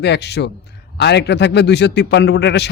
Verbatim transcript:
একশো, আর একটা থাকবে দুইশো তিপ্পান্ন ফুটের একটা